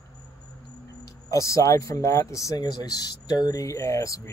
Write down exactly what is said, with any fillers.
aside from that, this thing is a sturdy ass vehicle.